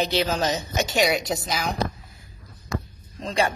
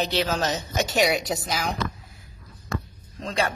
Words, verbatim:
I gave him a, a carrot just now. We got